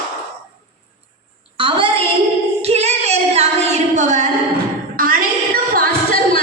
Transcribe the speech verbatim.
அவரின் கிளை வேர்களாக இருப்பவர் அனைத்து பாஸ்டர்